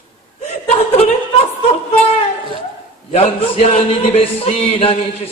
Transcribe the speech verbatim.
Tanto ne fa sto bene! Gli anziani di Messina, amici